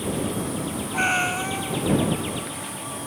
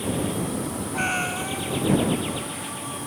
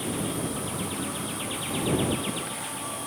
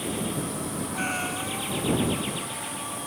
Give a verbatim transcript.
(no speech)